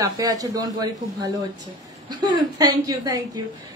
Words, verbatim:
চাপে আছে, don't worry, খুব ভালো হচ্ছে। Thank you thank you